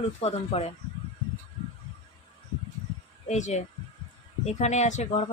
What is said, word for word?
উৎপাদন করে। এই যে এখানে আছে গর্ভ